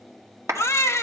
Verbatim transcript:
(no speech)